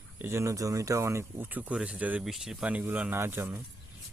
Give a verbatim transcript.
এই জন্য জমিটা অনেক উঁচু করেছে যাতে বৃষ্টির পানিগুলো না জমে।